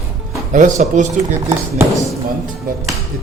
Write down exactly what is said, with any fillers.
I was supposed to get this next month, but it